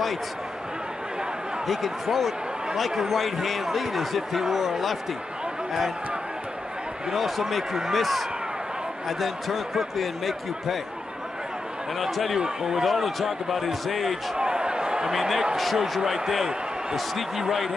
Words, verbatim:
Fights. He can throw it like a right-hand lead as if he were a lefty. And he can also make you miss and then turn quickly and make you pay. And I'll tell you, well, with all the talk about his age, I mean, that shows you right there, the sneaky right hand.